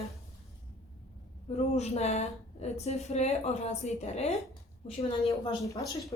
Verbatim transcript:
różne cyfry oraz litery. Musimy na nie uważnie patrzeć.